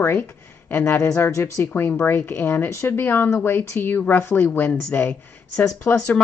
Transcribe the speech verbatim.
break, and that is our Gypsy Queen break, and it should be on the way to you roughly Wednesday. It says plus or